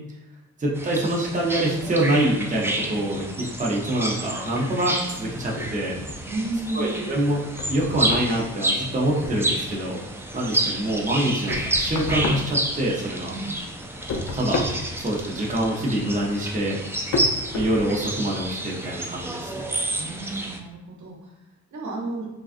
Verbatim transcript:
絶対その時間にやる必要ないみたいなことをやっぱりいつもなんかなんとなく続けちゃってて、すごい自分も良くはないなってずっと思ってるんですけど、なんですけどもう毎日習慣化しちゃって、それがただそうですね、時間を日々無駄にして夜遅くまで起きてみたいな感じですね。なるほど。でもあの